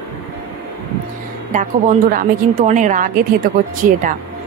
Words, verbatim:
দেখো বন্ধুরা, আমি কিন্তু অনেক রাগে থেতো করছি এটা।